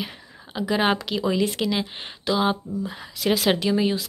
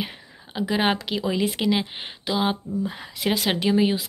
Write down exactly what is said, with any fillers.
अगर आपकी oily skin है तो आप सिर्फ सर्दियों में यूज़